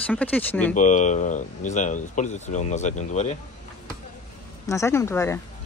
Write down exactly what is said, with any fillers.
Симпатичный. Либо, не знаю, используется ли он на заднем дворе. На заднем дворе?